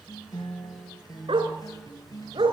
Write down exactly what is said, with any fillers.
(no speech)